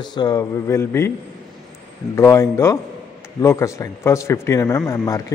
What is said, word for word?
Uh, we will be drawing the locus line. First fifteen millimeters I am marking.